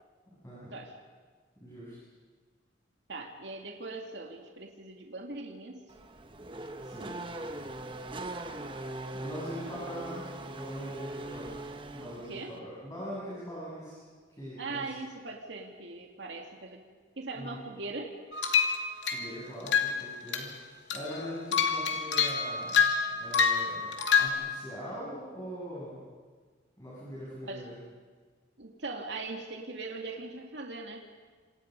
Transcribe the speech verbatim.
Tá. Justo. Tá, e aí decoração, a gente precisa de bandeirinhas. Balãozinho de O quê? papel. Balão, aqueles balões que Ah, isso eles. pode ser, que parece fazer. Quem sabe uma Hum, fogueira? fogueira, claro, com certeza. É, mas a gente precisa de uma fogueira é, artificial ou uma fogueira Pode- verdadeira? Então, aí a gente tem que ver onde é que a gente vai fazer, né?